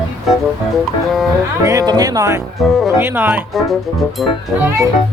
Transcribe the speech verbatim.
นี่ตรงนี้หน่อยตรงนี้หน่อย